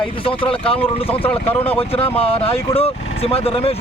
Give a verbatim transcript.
ఐదు సంవత్సరాల కాలంలో రెండు సంవత్సరాల కరోనా వచ్చినా మా నాయకుడు సింహాద్రి రమేష్